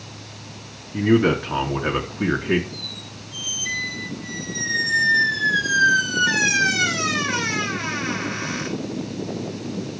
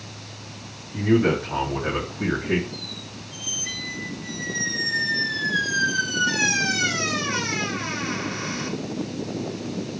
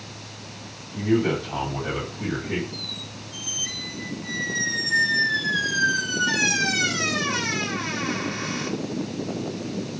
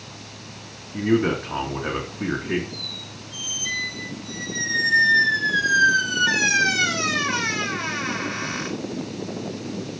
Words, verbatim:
He knew that Tom would have a clear cable.